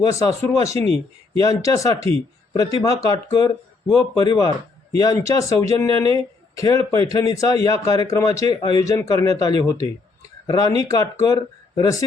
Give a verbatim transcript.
व सासूरवासिनी यांच्यासाठी प्रतिभा काटकर व परिवार यांच्या सौजन्याने खेळ पैठणीचा या कार्यक्रमाचे आयोजन करण्यात आले होते। राणी काटकर रसिक